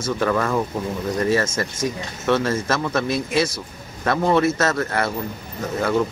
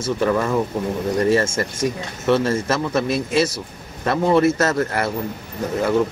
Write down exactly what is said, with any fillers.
su trabajo como debería ser, sí. Pero necesitamos también eso. Estamos ahorita agrupando